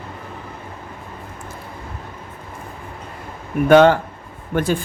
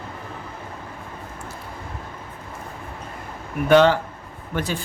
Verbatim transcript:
দা বলছে